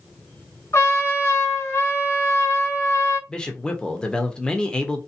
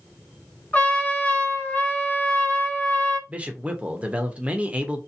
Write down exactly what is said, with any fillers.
Bishop Whipple developed many able